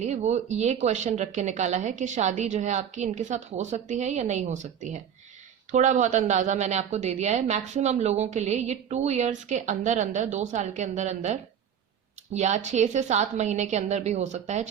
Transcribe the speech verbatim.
वो ये क्वेश्चन रख के निकाला है कि शादी जो है आपकी इनके साथ हो सकती है या नहीं हो सकती है। थोड़ा बहुत अंदाजा मैंने आपको दे दिया है। मैक्सिमम लोगों के लिए ये टू इयर्स के अंदर अंदर, दो साल के अंदर अंदर या छह से सात महीने के अंदर भी हो सकता है।